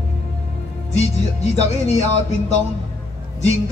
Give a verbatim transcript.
二二二十一年后的便當，現